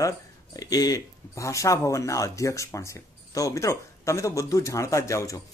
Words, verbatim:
એ ભાષા ભવનના અધ્યક્ષ પણ છે। તો મિત્રો તમે તો બધું જાણતા જ જાઓ છો।